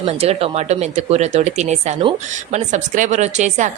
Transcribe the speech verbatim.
మంచిగా టొమాటో మెంతికూరతోటి తినేసాను. మన సబ్స్క్రైబర్ వచ్చేసి